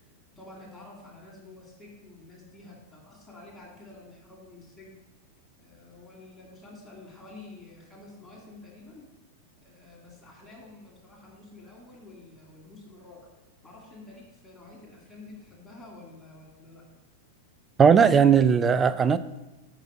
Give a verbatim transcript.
طبعا هيتعرف على ناس جوه السجن، والناس دي هتأثر عليه بعد كده لما يهربوا من السجن. والمسلسل حوالي خمس مواسم تقريبا، بس احلاهم بصراحه الموسم الاول والموسم الرابع. معرفش انت ليك في نوعيه الافلام دي بتحبها ولا ولا لا؟ اه لا يعني ال- انا